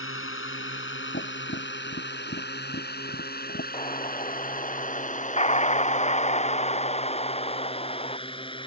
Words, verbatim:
(no speech)